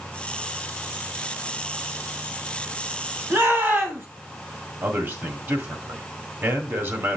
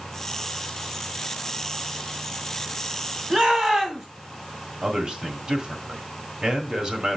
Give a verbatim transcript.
Others think differently, and as a matter